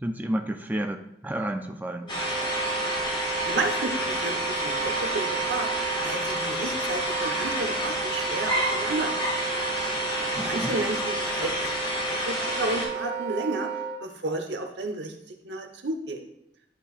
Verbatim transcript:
sind sie immer gefährdet, hereinzufallen. Die meisten üblichen Routen sind in Gefahr, weil sie die Sichtweite von anderen Arten schwer aufeinander. Manche Menschen verhalten sich und warten länger, bevor sie auf dein Lichtsignal zugehen.